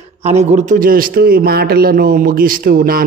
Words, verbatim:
అని గుర్తు చేస్తూ ఈ మాటలను ముగిస్తూ ఉన్నాను.